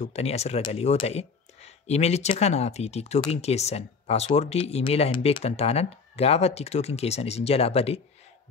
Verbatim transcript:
tuqxanii asirra gali yoo ta'e emailicha kanaa fi TikTokiin keessan paaswordii emailaa hin beektan taanan gaafa TikTokiin keessan isin jalaa bade